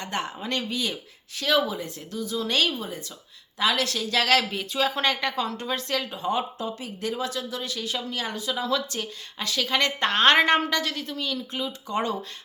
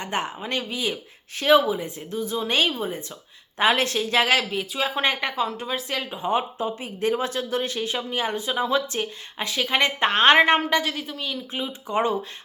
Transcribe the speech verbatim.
দাদা মানে বিএফ সেও বলেছে, দুজনেই বলেছ। তাহলে সেই জায়গায় বেচু এখন একটা কন্ট্রোভার্সিয়াল হট টপিক, দেড় বছর ধরে সেই সব নিয়ে আলোচনা হচ্ছে, আর সেখানে তার নামটা যদি তুমি ইনক্লুড করো